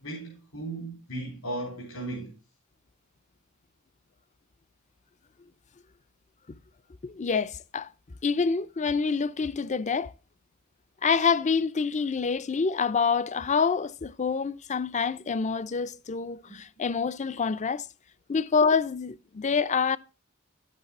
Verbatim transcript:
with who we are becoming. Yes, uh, even when we look into the depth, I have been thinking lately about how s- home sometimes emerges through emotional contrast because there are